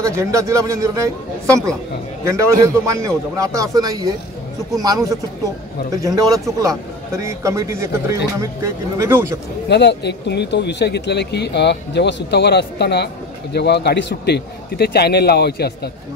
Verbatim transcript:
झेंडा दिला म्हणजे निर्णय संपला, झेंड्यावाला दिला तो मान्य होता. पण आता असं नाहीये, चुकून माणूस चुकतो तर झेंड्यावाला चुकला तरी कमिटीज एकत्र येऊन आम्ही ते निर्णय घेऊ शकतो. दादा, एक तुम्ही तो विषय घेतलेला की जेव्हा सुतावर असताना जेव्हा गाडी सुटते तिथे चॅनल लावायचे असतात,